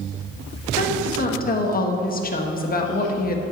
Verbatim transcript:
Can't tell all his chums about what he had